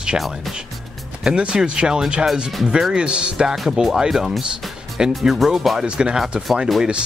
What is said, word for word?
challenge. And this year's challenge has various stackable items, and your robot is going to have to find a way to